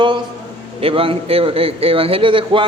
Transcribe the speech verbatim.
Evangelio de Juan